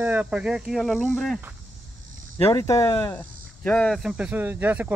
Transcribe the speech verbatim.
Apagué aquí a la lumbre y ahorita ya se empezó, ya se